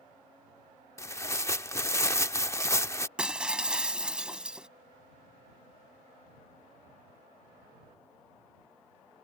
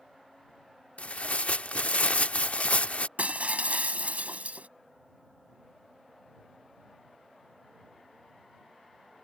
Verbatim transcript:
(no speech)